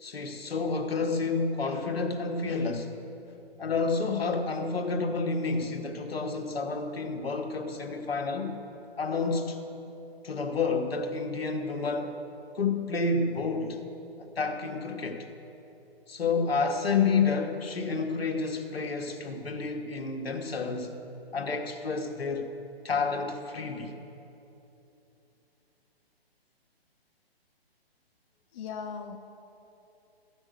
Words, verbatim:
She's so aggressive, confident, and fearless. And also her unforgettable innings in the two thousand seventeen World Cup semi final announced to the world that Indian women could play bold, attacking cricket. So, as a leader, she encourages players to believe in themselves and express their talent freely. Yeah,